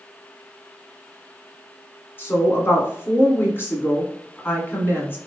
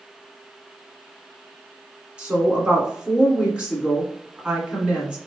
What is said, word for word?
So about four weeks ago, I commenced